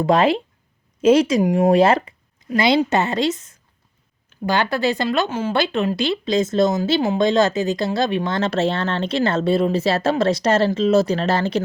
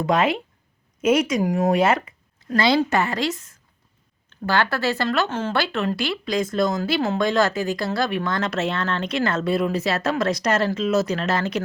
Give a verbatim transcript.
Dubai, eight New York, nine Paris. భారతదేశంలో Mumbai twenty ప్లేస్లో ఉంది. ముంబైలో అత్యధికంగా విమాన ప్రయాణానికి నలభై రెండు శాతం, రెస్టారెంట్లలో తినడానికి